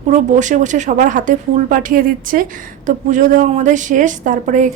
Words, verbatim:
পুরো বসে বসে সবার হাতে ফুল পাঠিয়ে দিচ্ছে। তো পুজো দেওয়া আমাদের শেষ। তারপরে